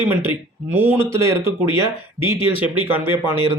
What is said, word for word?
supplementary மூணுத்தில் இருக்கக்கூடிய details எப்படி convey பண்ணியிருந்தேன்